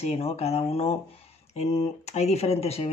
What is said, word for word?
Sí, ¿no? Cada uno, en, hay diferentes eventos.